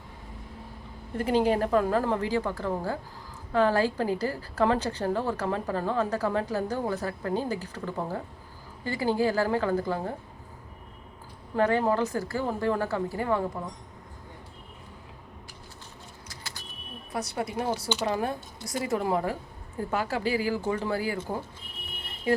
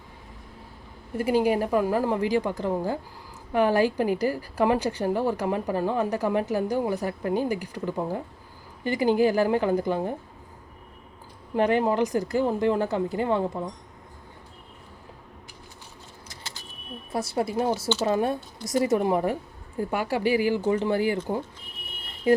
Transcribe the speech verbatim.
இதுக்கு நீங்கள் என்ன பண்ணணும்னா, நம்ம வீடியோ பார்க்குறவங்க லைக் பண்ணிவிட்டு கமெண்ட் செக்ஷனில் ஒரு கமெண்ட் பண்ணணும். அந்த கமெண்ட்லேருந்து உங்களை செலக்ட் பண்ணி இந்த கிஃப்ட் கொடுப்பாங்க. இதுக்கு நீங்கள் எல்லாருமே கலந்துக்கலாங்க. நிறைய மாடல்ஸ் இருக்குது, ஒன் பை ஒன்னாக காமிக்கிறேன், வாங்க போகலாம். ஃபஸ்ட் பார்த்திங்கன்னா ஒரு சூப்பரான விசிறி தோடு மாடல். இது பார்க்க அப்படியே ரியல் கோல்டு மாதிரியே இருக்கும்.